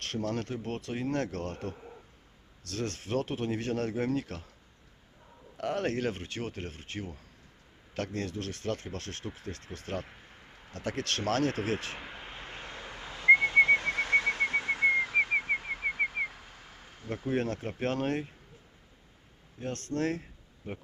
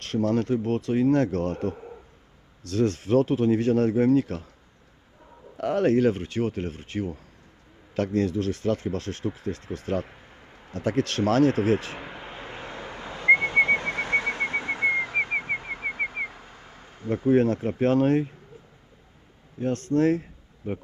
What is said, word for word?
trzymane to było co innego, a to ze zwrotu to nie widział nawet gołębnika. Ale ile wróciło, tyle wróciło. Tak nie jest dużych strat, chyba sześć sztuk to jest tylko strat. A takie trzymanie to wiecie. Brakuje nakrapianej, jasnej.